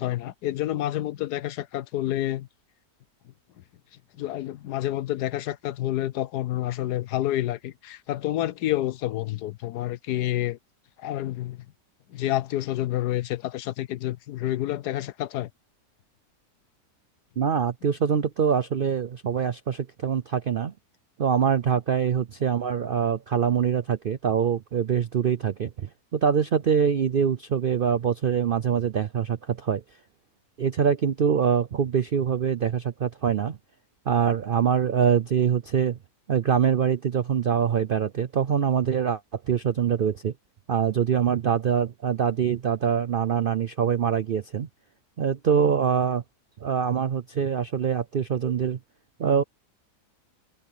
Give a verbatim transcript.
হয় না। এর জন্য মাঝে মধ্যে দেখা সাক্ষাৎ হলে মাঝে মধ্যে দেখা সাক্ষাৎ হলে তখন আসলে ভালোই লাগে। তা তোমার কি অবস্থা বন্ধু? তোমার কি আর যে আত্মীয় স্বজনরা রয়েছে তাদের সাথে কি রেগুলার দেখা সাক্ষাৎ হয়? না, আত্মীয় স্বজনটা তো আসলে সবাই আশপাশে তেমন থাকে না। তো আমার ঢাকায় হচ্ছে আমার আহ, খালামণিরা থাকে, তাও বেশ দূরেই থাকে। তো তাদের সাথে ঈদে উৎসবে বা বছরে মাঝে মাঝে দেখা সাক্ষাৎ হয়। এছাড়া কিন্তু আহ, খুব বেশি ভাবে দেখা সাক্ষাৎ হয় না। আর আমার আহ, যে হচ্ছে আহ, গ্রামের বাড়িতে যখন যাওয়া হয় বেড়াতে, তখন আমাদের আত্মীয় স্বজনরা রয়েছে। আহ, যদিও আমার দাদা দাদি দাদা নানা নানি সবাই মারা গিয়েছেন। আহ, তো আহ, আহ, আমার হচ্ছে আসলে আত্মীয় স্বজনদের